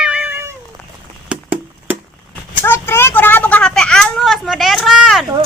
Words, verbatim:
Tuh Tri, kurang boga H P alus modern.